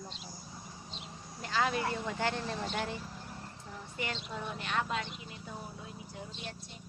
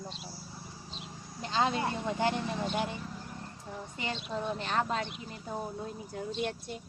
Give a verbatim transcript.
ને આ વિડીયો વધારે ને વધારે શેર કરો. અને આ બાળકીને તો લોહીની જરૂરિયાત છે.